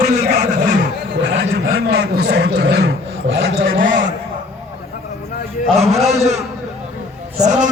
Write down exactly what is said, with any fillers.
كل القعده حلو والحاج محمد وصحبته حلو والحاج رمضان ابو ناجي سلام